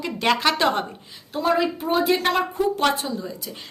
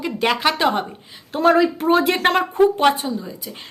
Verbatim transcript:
দেখাতে হবে। তোমার ওই প্রজেক্ট আমার খুব পছন্দ হয়েছে।